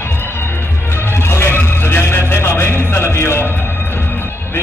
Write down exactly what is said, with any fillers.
Ok, so di anche tema ben, sta la bio.